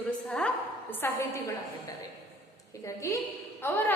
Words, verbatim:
ಸಹ ಸಾಹಿತಿಗಳಾಗಿದ್ದಾರೆ. ಹೀಗಾಗಿ ಅವರ